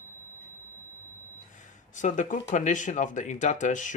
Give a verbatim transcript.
So the good condition of the inductor should